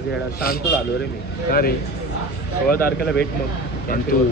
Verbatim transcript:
सांगतो आलो रे मी. का रे? सोळा तारखेला भेट मग. आणि तू